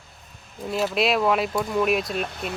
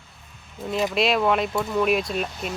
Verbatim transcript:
இனி அப்படியே ஓலை போட்டு மூடி வச்சிடலாம்.